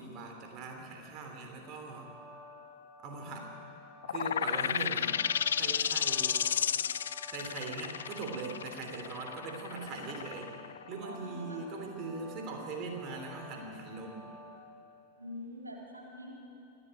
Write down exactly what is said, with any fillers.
มาจากร้านขายข้าวเนี่ยแล้วก็เอามาผัดคือปล่อยไว้ให้เย็นใส่ไข่ใส่ไข่เนี่ยก็จบเลยใส่ไข่ใส่ซอสก็เป็นข้าวผัดไข่เฉยๆหรือบางทีก็ไปซื้อไส้กรอกเซเว่นมาแล้วก็หั่นหั่นลง